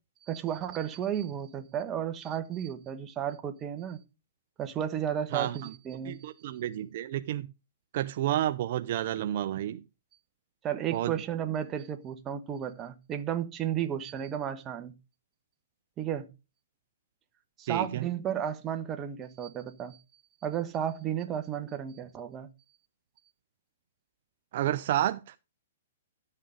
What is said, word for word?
कछुआ, हाँ कछुआ ही वो हो सकता है, और शार्क भी होता है, जो शार्क होते हैं ना, कछुआ से ज्यादा हाँ शार्क हाँ, जीते वो हैं। भी बहुत लंबे जीते हैं, लेकिन कछुआ बहुत ज्यादा लंबा भाई। चल एक बहुत। क्वेश्चन अब मैं तेरे से पूछता हूँ, तू बता। एकदम चिंदी क्वेश्चन, एकदम आसान। ठीक है। साफ ठीक है। दिन पर आसमान का रंग कैसा होता है, बता। अगर साफ दिन है तो आसमान का रंग कैसा होगा? अगर सात